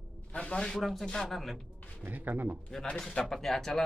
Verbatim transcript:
Tarik kurang sing kanan, Lem. Eh, kanan loh. Ya nanti sedapatnya aja lah.